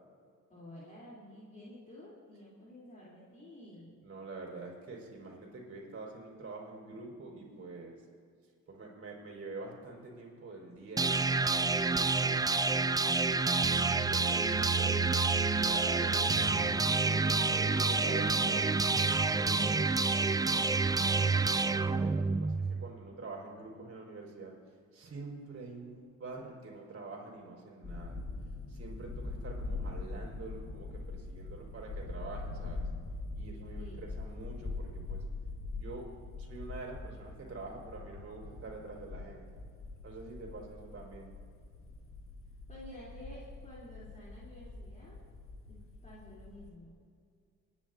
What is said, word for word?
Oh, era muy bien. ¿Y tú? Tiempo sin saber de ti. No, la verdad es que sí, imagínate que hoy estaba haciendo un trabajo en grupo y pues, pues me, me- me llevé bastante tiempo del día y pues no he podido hacer nada de comer y pues lo que pasa es que cuando uno trabaja en grupos en la universidad, siempre hay un par que no trabajan y no hacen nada. Siempre toca estar como jalándolos, como que persiguiéndolos para que trabajen, ¿sabes? Y eso a mí me Sí. estresa mucho porque pues yo soy una de las personas que trabaja, pero a mí no me gusta estar detrás de la gente. No sé si te pasa eso también. Pues mira que cuando estaba en la universidad pasó lo mismo.